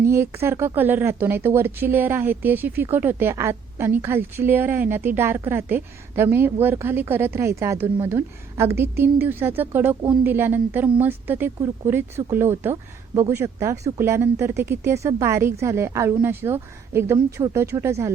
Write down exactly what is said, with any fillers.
आणि एकसारखा कलर राहतो, नाही तर वरची लेअर आहे ती अशी फिकट होते आत आणि खालची लेअर आहे ना ती डार्क राहते. त्यामुळे वर खाली करत राहायचं अधूनमधून. अगदी तीन दिवसाचं कडक ऊन दिल्यानंतर मस्त ते कुरकुरीत सुकलं होतं. बघू शकता सुकल्यानंतर ते किती असं बारीक झालंय, आळून असं एकदम छोटं छोटं झालं.